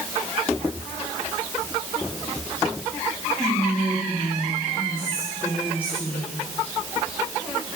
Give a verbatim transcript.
Conspiracy.